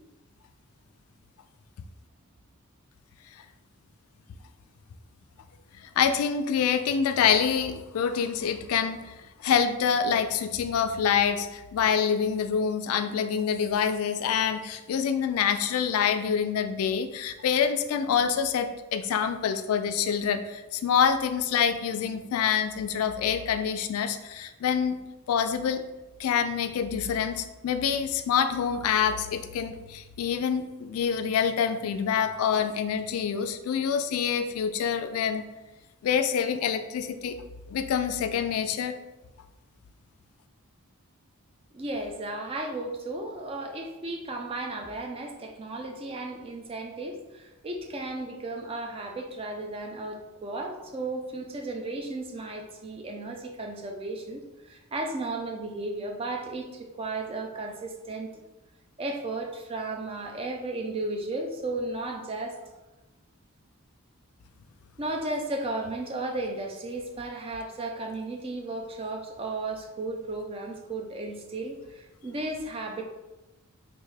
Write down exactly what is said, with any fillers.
I think creating the daily routines it can help the like switching off lights while leaving the rooms, unplugging the devices, and using the natural light during the day. Parents can also set examples for their children. Small things like using fans instead of air conditioners when possible can make a difference. Maybe smart home apps it can even give real time feedback on energy use. Do you see a future when where saving electricity becomes second nature? Yes, uh, I hope so. Uh, if we combine awareness, technology, and incentives, it can become a habit rather than a chore. So, future generations might see energy conservation as normal behavior, but it requires a consistent effort from uh, every individual. So, not just not just the governments or the industries, perhaps a community workshops or school programs could instill this habit